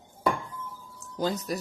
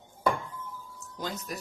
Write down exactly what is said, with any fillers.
Once this